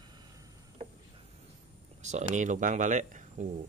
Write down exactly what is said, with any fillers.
So ini lubang balik. Uh.